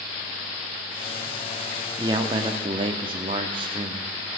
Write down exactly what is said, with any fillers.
The outlet of the lake is a large stream.